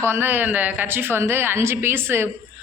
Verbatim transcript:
இப்போ வந்து இந்த கர்ச்சீஃப் வந்து அஞ்சு பீஸு